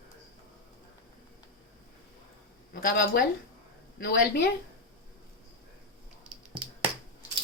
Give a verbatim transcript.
Makapabwel? Nou el bien?